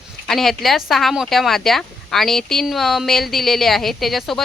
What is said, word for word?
आणि ह्यातल्या सहा मोठ्या माद्या आणि तीन मेल दिलेले आहेत. त्याच्यासोबत